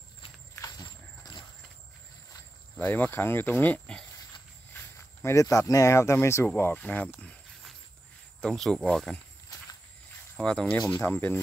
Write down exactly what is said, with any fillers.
ไหลมาขังอยู่ตรงนี้ไม่ได้ตัดแน่ครับถ้าไม่สูบออกนะครับต้องสูบออกกันเพราะว่าตรงนี้ผมทำเป็น